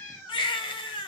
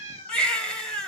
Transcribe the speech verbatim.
(no speech)